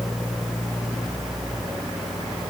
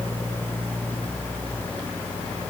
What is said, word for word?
(no speech)